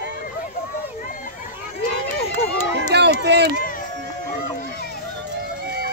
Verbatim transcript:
Keep going, Finn.